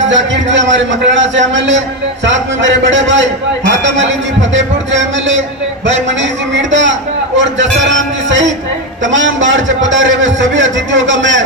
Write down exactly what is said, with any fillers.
जाकिर जी हमारे मकराना से एमएलए, साथ में मेरे बड़े भाई हातम अली जी फतेहपुर से एमएलए, भाई मनीष जी मिर्दा और जसाराम जी सहित तमाम बाढ़ से पधारे हुए सभी अतिथियों का मैं